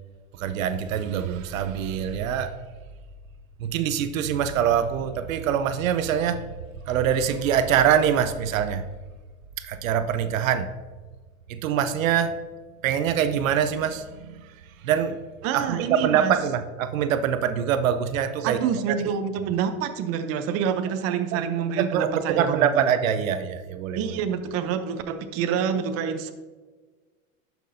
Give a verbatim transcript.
pekerjaan kita juga belum stabil ya. Mungkin di situ sih Mas kalau aku. Tapi kalau Masnya misalnya kalau dari segi acara nih Mas, misalnya acara pernikahan itu Masnya pengennya kayak gimana sih Mas? Dan nah, aku minta pendapat mas. nih Mas. Aku minta pendapat juga bagusnya itu kayak Aduh, saya juga mau minta pendapat sebenarnya Mas. Tapi kenapa kita saling-saling memberikan ya, pendapat saja? Pendapat aja, iya iya ya boleh. Iya, bertukar pendapat, bertukar pikiran, bertukar insight.